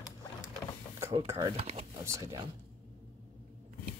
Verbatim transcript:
Code card upside down.